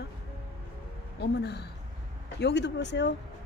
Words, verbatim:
어머나, 여기도 보세요.